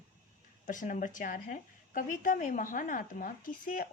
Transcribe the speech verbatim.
प्रश्न नंबर चार है, कविता में महान आत्मा किसे